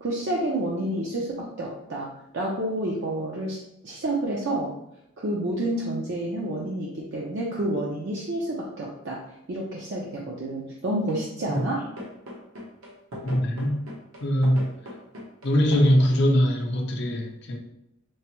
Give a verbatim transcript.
구시적인 원인이 있을 수밖에 없다.'라고 이거를 시 시작을 해서 그 모든 전제에는 원인이 있기 때문에 그 원인이 신일 수밖에 없다. 이렇게 시작이 되거든. 너무 멋있지 음. 않아? 그러네. 그 논리적인 구조나 이런 것들이 이렇게